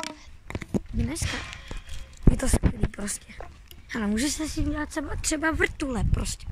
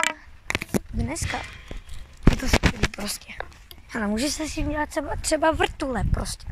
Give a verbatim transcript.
Dneska je to skvělý prostě. Ale může se s tím dělat třeba, třeba vrtule prostě.